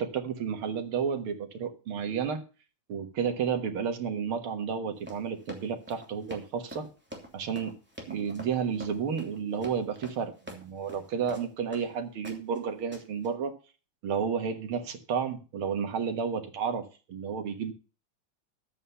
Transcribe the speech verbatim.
بتاكله في المحلات دوت بيبقى طرق معينة، وكده كده بيبقى لازم المطعم دوت يبقى عامل التتبيلة بتاعته هو الخاصة عشان يديها للزبون، واللي هو يبقى فيه فرق. يعني هو لو كده ممكن أي حد يجيب برجر جاهز من بره، لو هو هيدي نفس الطعم، ولو المحل دوت اتعرف اللي هو بيجيب